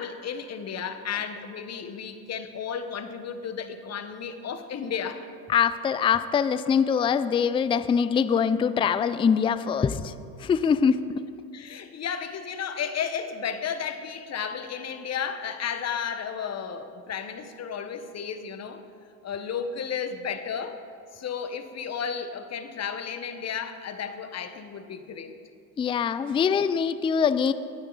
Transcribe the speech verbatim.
in India, and maybe we can all contribute to the economy of India. After after listening to us, they will definitely going to travel India first. Yeah, because you know i i- it's better that we travel in India, uh, as our uh, prime minister always says. You know, uh, local is better. So if we all uh, can travel in India, uh, that would, I think, would be great. Yeah, we will meet you again